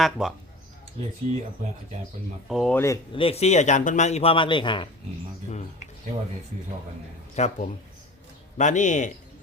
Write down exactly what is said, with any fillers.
มากบ่เลขสี่อาจารย์เพิ่นมักโอ้เลขเลขสี่อาจารย์เพิ่นมักอีพ่อมักเลขห้าอืมมักแต่ว่าเลขสี่เท่ากันครับผมบ้านนี้